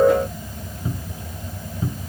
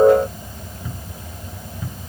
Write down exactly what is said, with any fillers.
(no speech)